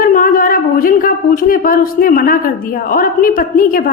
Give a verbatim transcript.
माँ द्वारा भोजन का पूछने पर उसने मना कर दिया और अपनी पत्नी के